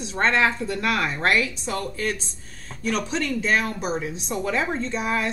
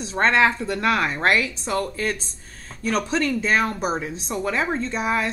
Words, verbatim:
is right after the nine, right? So it's, you know, putting down burdens. So whatever you guys